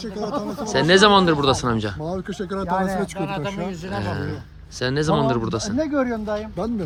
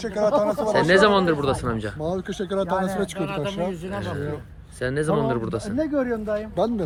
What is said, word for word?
Sen ne zamandır buradasın amca? Mavi köşe kıraathanesine çıkıyorduk aşağı. Ee, sen ne zamandır buradasın? Ne görüyorsun dayım? Ben mi?